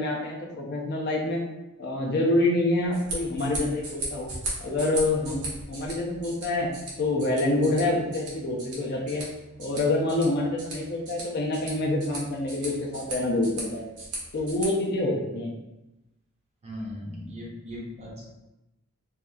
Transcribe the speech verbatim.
में आते हैं तो प्रोफेशनल लाइफ में जरूरी नहीं है कोई हमारे जैसे ही सोचता हो। अगर हमारे जैसे सोचता है तो वेल एंड गुड है, उससे अच्छी ग्रोथ हो जाती है। और अगर मान लो हमारे जैसा नहीं सोचता है तो कहीं ना कहीं हमें फिर काम करने के लिए उसके साथ रहना जरूरी पड़ता है। तो वो चीज़ें हो सकती हैं। हम्म ये ये बात